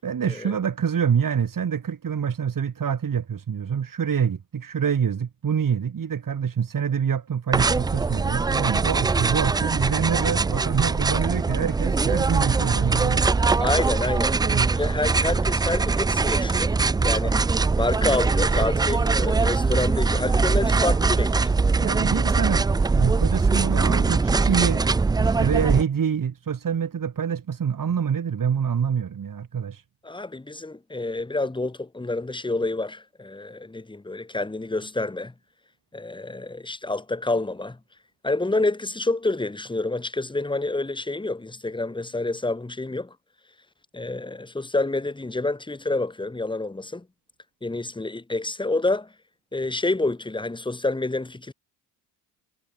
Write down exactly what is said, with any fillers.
Ben de şuna da kızıyorum. Yani sen de kırk yılın başında mesela bir tatil yapıyorsun diyorsun. Şuraya gittik, şuraya gezdik, bunu yedik. İyi de kardeşim senede bir yaptığın faydalı olsun yani. Olmuyor. Bu akşam gidenler de bakan herkes diyor ki herkes gelsin diyor. Aynen aynen. Ya her, herkes herkes hepsi yaşıyor. Yani marka alıyor, tatil ediyor, restoran değil. Hadi bir farklı şey. Veya hediyeyi sosyal medyada paylaşmasının anlamı nedir? Ben bunu anlamıyorum ya arkadaş. Abi bizim e, biraz doğu toplumlarında şey olayı var. E, ne diyeyim böyle kendini gösterme. E, işte altta kalmama. Hani bunların etkisi çoktur diye düşünüyorum. Açıkçası benim hani öyle şeyim yok. Instagram vesaire hesabım şeyim yok. E, sosyal medya deyince ben Twitter'a bakıyorum. Yalan olmasın. Yeni ismiyle X'e. O da e, şey boyutuyla hani sosyal medyanın fikir